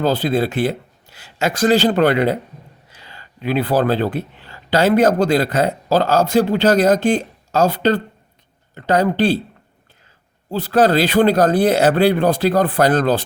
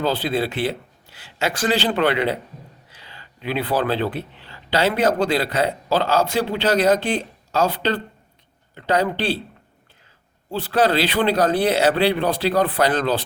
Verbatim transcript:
velocity दे रखी है, acceleration provided है, यूनिफॉर्म है जो कि, टाइम भी आपको दे रखा है, और आपसे पूछा गया कि आफ्टर टाइम टी उसका रेशो निकालिए एवरेज वेलोसिटी का और फाइनल वेलोसिटी